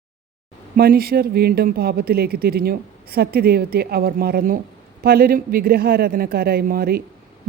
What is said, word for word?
മനുഷ്യർ വീണ്ടും പാപത്തിലേക്ക് തിരിഞ്ഞു. സത്യദൈവത്തെ അവർ മറന്നു. പലരും വിഗ്രഹാരാധനക്കാരായി മാറി.